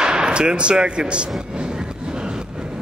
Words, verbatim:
ten seconds.